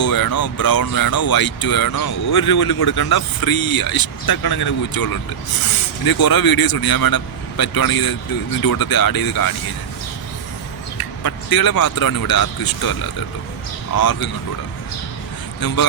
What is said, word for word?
വേണോ ബ്രൗൺ വേണോ വൈറ്റ് വേണോ ഒരു പോലും കൊടുക്കണ്ട, ഫ്രീ ഇഷ്ടക്കണക്കിന് പൂച്ചകളുണ്ട്. ഇതിന് കുറേ വീഡിയോസ് ഉണ്ട്, ഞാൻ വേണം പറ്റുവാണെങ്കിൽ ഇതിൻ്റെ കൂട്ടത്തിൽ ആഡ് ചെയ്ത് കാണിക്കുക. ഞാൻ പട്ടികളെ മാത്രമാണ് ഇവിടെ ആർക്കും ഇഷ്ടമല്ലാത്ത കേട്ടോ, ആർക്കും കണ്ടുകൂടാ. മുമ്പ്